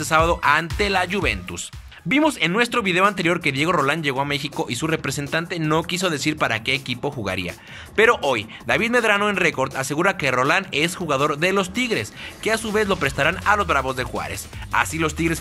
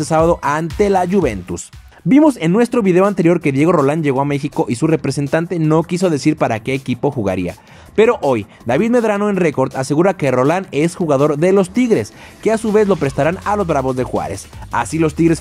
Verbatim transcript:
sábado ante la Juventus. Vimos en nuestro video anterior que Diego Roland llegó a México y su representante no quiso decir para qué equipo jugaría. Pero hoy, David Medrano en Record asegura que Roland es jugador de los Tigres, que a su vez lo prestarán a los Bravos de Juárez. Así los Tigres